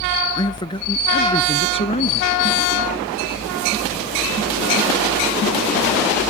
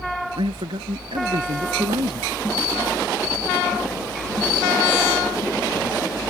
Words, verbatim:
I have forgotten everything that surrounds it.